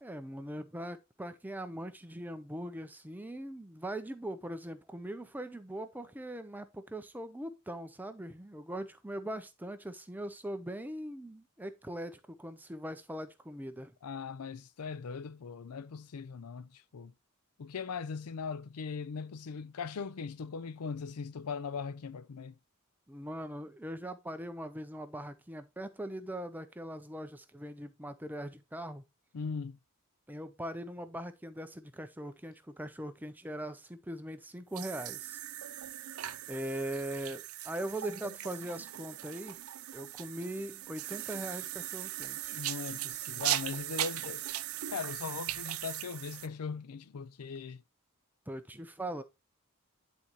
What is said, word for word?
É, mano, é pra, pra quem é amante de hambúrguer assim, vai de boa. Por exemplo, comigo foi de boa porque, mas porque eu sou glutão, sabe? Eu gosto de comer bastante assim, eu sou bem eclético quando se vai se falar de comida. Ah, mas tu é doido, pô. Não é possível, não. Tipo, o que mais assim na hora? Porque não é possível. Cachorro quente, tu come quantos assim, se tu para na barraquinha pra comer? Mano, eu já parei uma vez numa barraquinha perto ali da, daquelas lojas que vendem materiais de carro. Hum. Eu parei numa barraquinha dessa de cachorro-quente, que o cachorro-quente era simplesmente cinco reais. É, Aí eu vou deixar tu fazer as contas aí. Eu comi oitenta reais de cachorro-quente. Não é possível. Ah, mas isso aí é... Cara, eu só vou acreditar se eu ver esse cachorro quente, porque. Tô te falando.